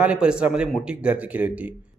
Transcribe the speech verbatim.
शालेय परिसरामध्ये मोठी गर्दी केली होती.